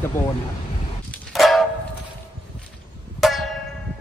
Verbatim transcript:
จะโบน